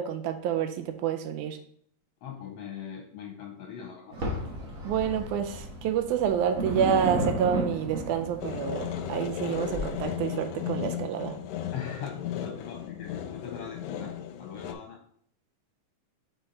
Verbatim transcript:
contacto a ver si te puedes unir. Ah, pues me, me encantaría, la verdad. Bueno, pues qué gusto saludarte. Ya se acaba mi descanso, pero ahí seguimos en contacto y suerte con la escalada. Fantástico, así que muchas gracias. Hasta luego, Ana.